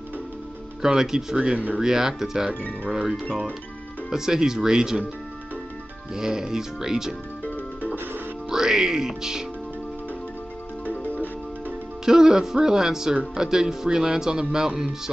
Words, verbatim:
Chroma keeps friggin' react attacking, or whatever you call it. Let's say he's raging. Yeah, he's raging. Rage! Kill that freelancer! How dare you freelance on the mountain